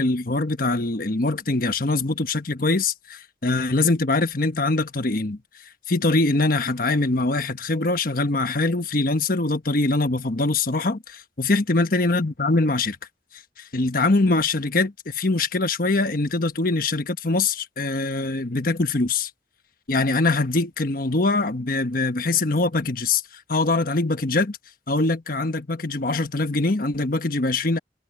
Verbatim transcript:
الحوار بتاع ال- الماركتنج عشان اظبطه بشكل كويس. آه لازم تبقى عارف ان انت عندك طريقين. في طريق ان انا هتعامل مع واحد خبره شغال مع حاله فريلانسر، وده الطريق اللي انا بفضله الصراحه. وفي احتمال تاني ان انا بتعامل مع شركه. التعامل مع الشركات فيه مشكله شويه، ان تقدر تقول ان الشركات في مصر آه بتاكل فلوس. يعني انا هديك الموضوع ب- ب- بحيث ان هو باكجز، هقعد اعرض عليك باكجات. اقول لك عندك باكج ب عشرة آلاف جنيه، عندك باكج ب عشرين.